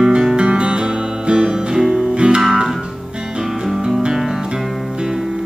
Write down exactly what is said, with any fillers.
(no speech)